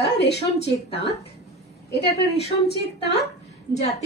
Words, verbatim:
রেশম চেক তাঁত, এটা একটা রেশম চেক তাঁত যাতে